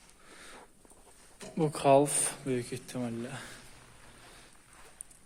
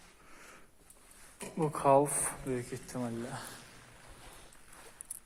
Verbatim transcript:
Bu kalf büyük ihtimalle.